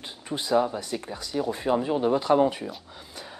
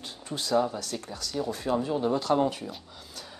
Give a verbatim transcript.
Tout ça va s'éclaircir au fur et à mesure de votre aventure.